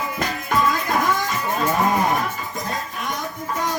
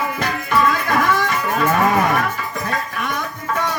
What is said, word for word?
क्या कहा आपका